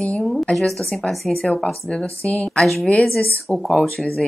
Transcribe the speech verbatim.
Às vezes eu tô sem paciência, eu passo o dedo assim. Às vezes o qual eu utilizei